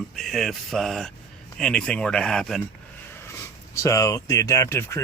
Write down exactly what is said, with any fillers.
if uh, anything were to happen. So the adaptive cruise